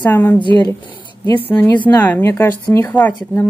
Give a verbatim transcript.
самом деле. Единственное, не знаю, мне кажется, не хватит на